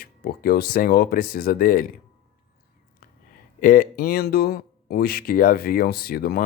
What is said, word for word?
porque o Senhor precisa dele. E indo os que haviam sido